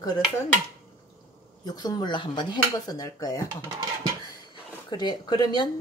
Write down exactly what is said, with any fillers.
그릇은 육수물로 한번 헹궈서 넣을 거예요. 그래, 그러면